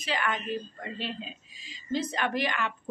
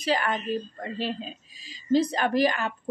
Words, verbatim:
से आगे बढ़े हैं। मिस अभी आपको